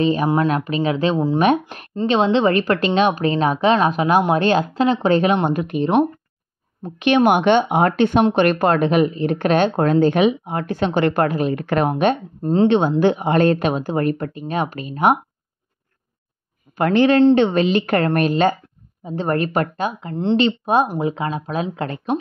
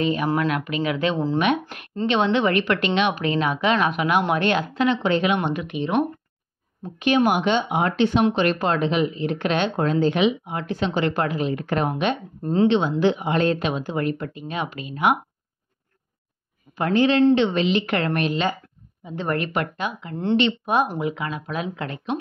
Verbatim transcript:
அம்மன் அப்படிங்கிறதே உண்மை. இங்கே வந்து வழிபட்டீங்க அப்படின்னாக்கா நான் சொன்ன மாதிரி அத்தனை குறைகளும் வந்து தீரும். முக்கியமாக ஆட்டிசம் குறைபாடுகள் இருக்கிற குழந்தைகள், ஆட்டிசம் குறைபாடுகள் இருக்கிறவங்க இங்கு வந்து ஆலயத்தை வந்து வழிபட்டீங்க அப்படின்னா பன்னிரெண்டு வெள்ளிக்கிழமையில் வந்து வழிபட்டால் கண்டிப்பாக உங்களுக்கான பலன் கிடைக்கும்.